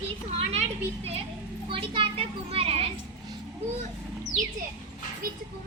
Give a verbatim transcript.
He is honored with Kodikatta Kumaran, who which which